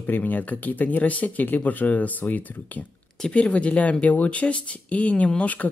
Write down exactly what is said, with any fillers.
применяет какие-то нейросети, либо же свои трюки. Теперь выделяем белую часть и немножко